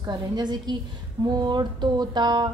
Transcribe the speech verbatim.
कर रहे हैं, जैसे कि मोर, तोता,